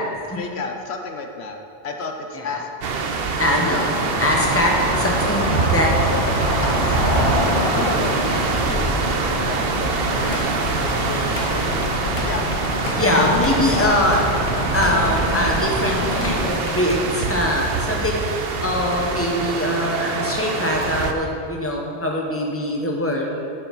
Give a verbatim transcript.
Stray cat, something like that. I thought it's yeah. ass. Ano? Ass cat? Something like that. Yeah, maybe uh, uh, uh, different kind of breeds. Uh, something, uh, maybe uh, stray cat uh, would, you know, probably be the word